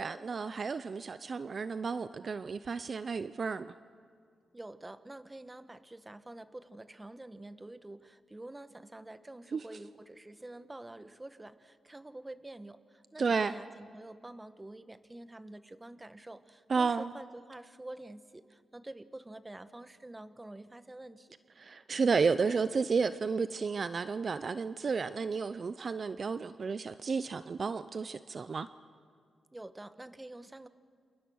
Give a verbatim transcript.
啊，那还有什么小窍门儿能帮我们更容易发现外语味儿吗？有的，那可以呢把句子啊放在不同的场景里面读一读，比如呢想象在正式会议或者是新闻报道里说出来，看会不会别扭。那也可以对，啊请朋友帮忙读一遍，听听他们的直观感受，多是啊，换句话说练习。那对比不同的表达方式呢，更容易发现问题。是的，有的时候自己也分不清啊，哪种表达更自然。那你有什么判断标准或者小技巧能帮我们做选择吗？有的，那可以用三个。